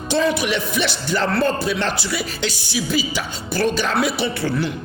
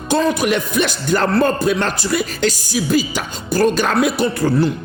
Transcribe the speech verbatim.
contre les flèches de la mort prématurée et subite programmée contre nous.